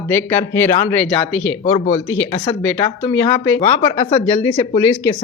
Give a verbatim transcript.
देखकर हैरान रह जाती है और बोलती है असद बेटा तुम यहाँ पे। वहाँ पर असद जल्दी से पुलिस के